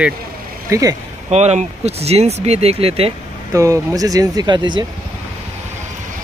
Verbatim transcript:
ठीक है। और हम कुछ जीन्स भी देख लेते हैं, तो मुझे जीन्स दिखा दीजिए।